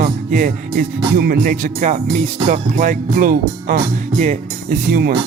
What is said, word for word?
Uh, yeah, it's human nature got me stuck like glue. Uh, yeah, it's human.